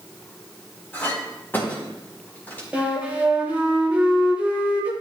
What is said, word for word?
(no speech)